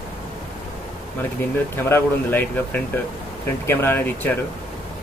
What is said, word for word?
మనకి దీని మీద కెమెరా కూడా ఉంది, లైట్గా ఫ్రంట్ ఫ్రంట్ కెమెరా అనేది ఇచ్చారు.